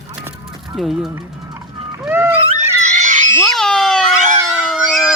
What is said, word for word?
Yo, yo, yo.